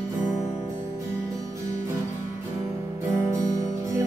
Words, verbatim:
(no speech)